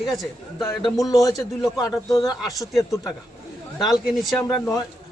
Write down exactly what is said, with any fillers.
ঠিক আছে, এটা মূল্য হয়েছে দুই লক্ষ আটাত্তর হাজার আটশো তিয়াত্তর টাকা। ডাল কিনেছি আমরা নয়